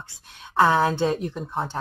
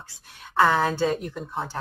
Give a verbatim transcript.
and uh, you can contact